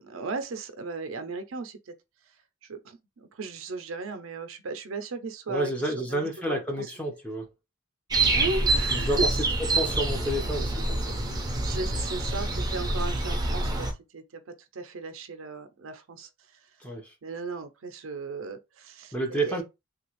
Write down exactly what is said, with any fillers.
Ouais, c'est ç bah et américain aussi peut-être. Je après je dis ça, je dis rien, mais heu, je suis pas je suis pas sûre qu'ils Ouais, soient j'ai qu'ils ja soient j'ai jamais basés fait la dans dans ce connexion, tu vois? Je dois passer trop de temps sur mon téléphone, c'est pour ça. C'est c'est ça, tu étais encore un pied en France, ouais, tu étais tu as pas tout à fait lâché la la France. Ouais. Mais non, non, après je Mais le et téléphone et